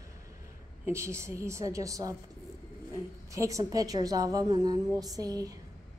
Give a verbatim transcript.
And she he said just uh, take some pictures of them, and then we'll see